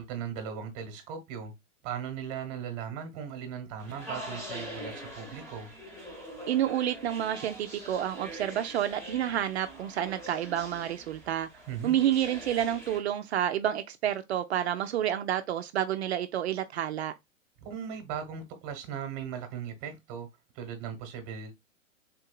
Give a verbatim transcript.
ng dalawang teleskopyo, paano nila nalalaman kung alin ang tama bago ito iulat sa publiko? Inuulit ng mga siyentipiko ang obserbasyon at hinahanap kung saan nagkaiba ang mga resulta. Mhm. Humihingi rin sila ng tulong sa ibang eksperto para masuri ang datos bago nila ito ilathala. Kung may bagong tuklas na may malaking epekto, tulad ng posibil-